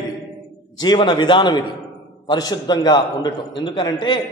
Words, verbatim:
జీవన విధానం ఇది పరిశుద్ధంగా ఉండటం. ఎందుకనంటే